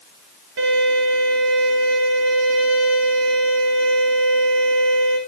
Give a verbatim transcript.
(no speech)